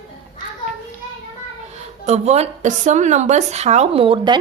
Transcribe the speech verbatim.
One, some numbers have more than